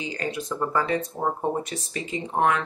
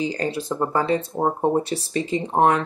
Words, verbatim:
Angels of Abundance Oracle, which is speaking on